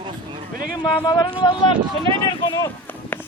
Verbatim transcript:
Pinigin mama, wala na wala. Kanay ko no.